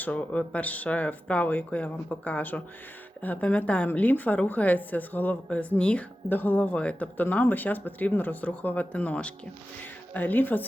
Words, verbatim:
Перша вправа, яку я вам покажу. Пам'ятаємо, лімфа рухається з, голов... з ніг до голови, тобто нам весь час потрібно розрухувати ножки. Лімфа